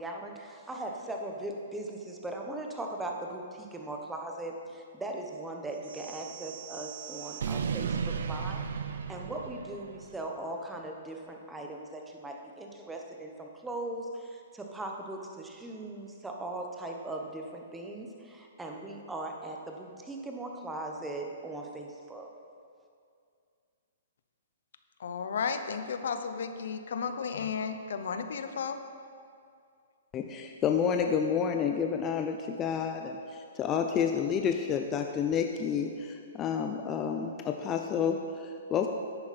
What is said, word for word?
Allen. I have several businesses, but I want to talk about the Boutique and More Closet. That is one that you can access us on our Facebook Live. And what we do, we sell all kind of different items that you might be interested in, from clothes to pocketbooks to shoes to all type of different things. And we are at the Boutique and More Closet on Facebook. All right, thank you, Apostle Vicky. Come on, Queen Anne. Good morning, beautiful. Good morning, good morning. Giving honor to God and to all tiers of leadership, Doctor Nikki, um, um, Apostle, both